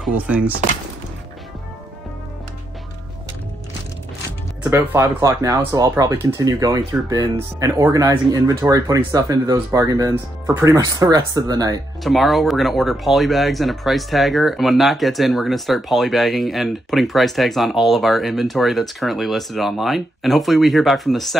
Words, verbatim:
cool things. It's about five o'clock now, so I'll probably continue going through bins and organizing inventory, putting stuff into those bargain bins for pretty much the rest of the night. Tomorrow, we're gonna order poly bags and a price tagger. And when that gets in, we're gonna start polybagging and putting price tags on all of our inventory that's currently listed online. And hopefully we hear back from the seller